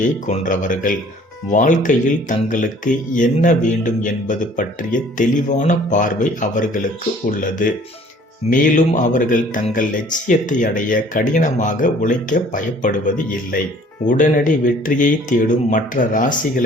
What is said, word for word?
கொண்டவர்கள். வாழ்க்கையில் தங்களுக்கு என்ன வேண்டும் என்பது பற்றிய தெளிவான பார்வை அவர்களுக்கு உள்ளது. மேலும் அவர்கள் தங்கள் லட்சியத்தை அடைய கடினமாக உழைக்க பயப்படுவது இல்லை. உடனடி வெற்றியை தேடும் மற்ற ராசிகளை